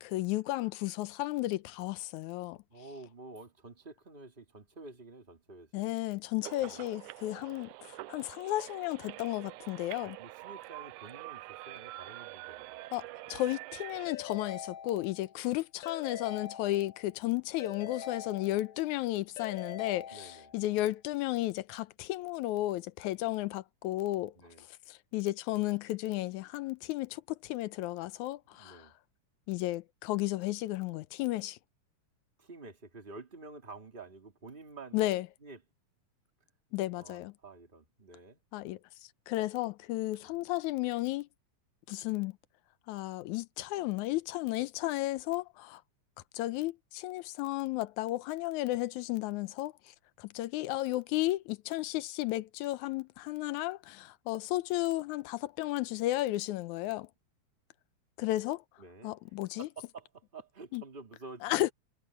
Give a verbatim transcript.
그 유관 부서 사람들이 다 왔어요. 어우 뭐 어 전체 큰 회식 전체 회식이네요, 전체 회식. 예. 전체 회식 그 한 한 삼사십 명 됐던 것 같은데요. 뭐 신입사원이 본인만 있었어요? 아니면 다른 분도 어 계셨어요? 저희 팀에는 저만 있었고 이제 그룹 차원에서는 저희 그 전체 연구소에서는 열두 명이 입사했는데 네네. 이제 열두 명이 이제 각 팀으로 이제 배정을 받고 네. 이제 저는 그중에 이제 한 팀에 초코팀에 들어가서 네. 이제 거기서 회식을 한 거예요, 팀 회식. 팀 회식. 그래서 열두 명은 다 온 게 아니고 본인만 네. 신입. 네 아 맞아요. 아 이런. 네. 아 이 그래서 그 삼사십 명이 무슨 아 이 차였나 일 차였나 일 차에서 갑자기 신입사원 왔다고 환영회를 해 주신다면서 갑자기 "어 여기 이천 씨씨 맥주 한 하나랑 어 소주 한 다섯 병만 주세요." 이러시는 거예요. 그래서 네. '아 뭐지?' 음. 점점 무서워지는